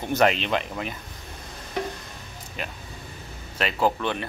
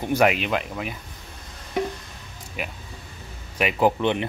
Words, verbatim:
cũng dày như vậy các bác nhé. Yeah. Dày cộp luôn nhé.